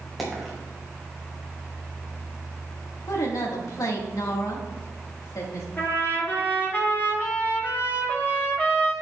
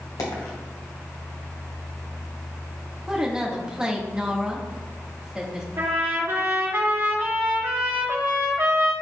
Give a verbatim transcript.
Put another plate, Nora, said Mister